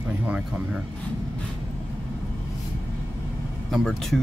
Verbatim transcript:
when I come here. Number two.